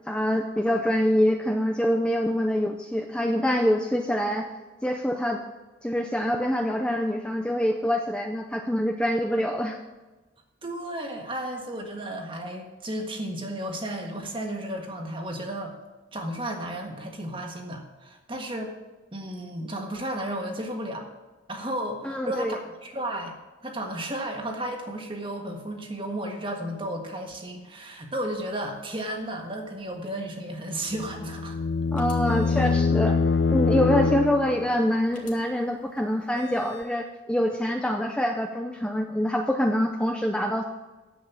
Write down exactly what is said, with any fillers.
它比较专一，可能就没有那么的有趣。它一旦有趣起来，接触他就是想要跟他聊天的女生就会多起来，那他可能就专一不了了。对，哎，所以我真的还就是挺纠结。我现在我现在就是这个状态。我觉得长得帅的男人还挺花心的，但是嗯，长得不帅的男人我又接受不了。然后如嗯，果他长对。得帅，他长得帅，然后他同时又很风趣幽默，就知道怎么逗我开心，那我就觉得天呐，那肯定有别的女生也很喜欢他。哦，确实。你有没有听说过一个男男人的不可能三角，就是有钱、长得帅和忠诚，他不可能同时达到。